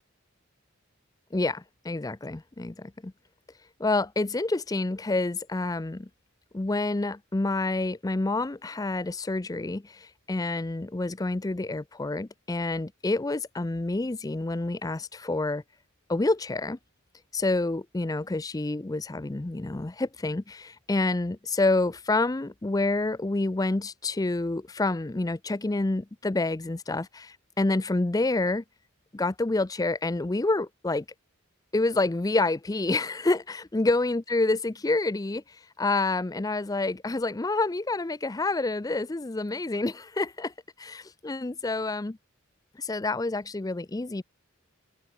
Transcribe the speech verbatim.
Yeah, exactly, exactly. Well, it's interesting 'cause, um, when my my mom had a surgery and was going through the airport, and it was amazing when we asked for a wheelchair. So, you know, 'cause she was having, you know, a hip thing, and so from where we went to from, you know, checking in the bags and stuff, and then from there, got the wheelchair, and we were, like it was like VIP going through the security, um, and I was like I was like, "Mom, you gotta make a habit of this, this is amazing." And so, um so that was actually really easy.